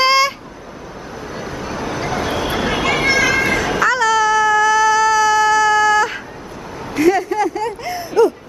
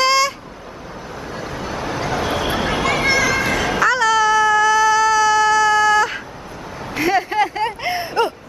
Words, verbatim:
Halo. uh.